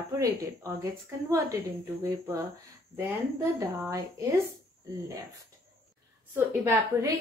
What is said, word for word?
evaporated or gets converted into vapor, then the dye is left. So evaporation